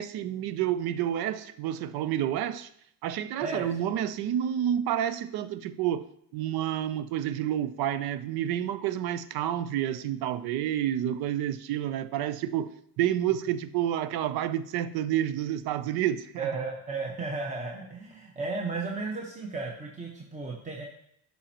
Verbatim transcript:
esse Middle, Middle West, que você falou, Middle West, achei interessante. É. O nome, assim, não, não parece tanto, tipo, uma, uma coisa de lo-fi, né? Me vem uma coisa mais country, assim, talvez, ou coisa desse estilo, né? Parece, tipo, bem música, tipo, aquela vibe de sertanejo dos Estados Unidos. É, é, é mais ou menos assim, cara, porque, tipo, tem,